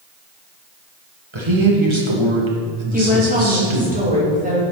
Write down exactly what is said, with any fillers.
But he had used the word in the sense of stupid.